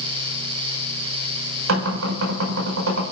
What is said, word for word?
(no speech)